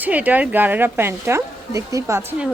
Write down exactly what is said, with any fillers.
এটার গারারা প্যান্টটা দেখতেই পাচ্ছেন।